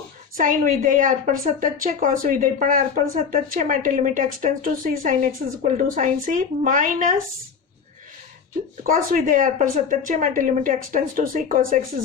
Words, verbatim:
sign વિધેય R પર સતત છે, કોસ વિધેય પણ આર પર સતત છે, માટે limit x tense two C sine x is equal to sign C minus cos વિધેય આર પર સતત છે, માટે limit x tense two C cos x